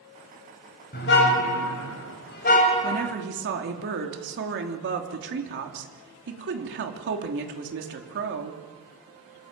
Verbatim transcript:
Whenever he saw a bird soaring above the treetops, he couldn't help hoping it was Mister Crow.